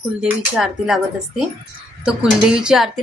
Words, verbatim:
कुलदेवीची आरती लागत असते. तर कुलदेवीची आरती